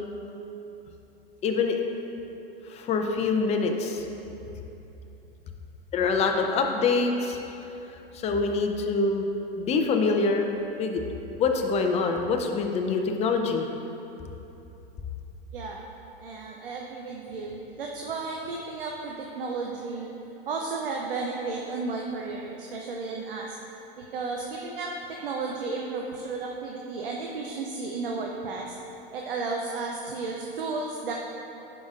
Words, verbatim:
even for a few minutes. There are a lot of updates, so we need to be familiar with what's going on, what's with the new technology. Yeah, and I agree with you. That's why keeping up with technology also have benefit on my career, especially in us, because keeping up with technology improves productivity and efficiency in our tasks. It allows us to use tools that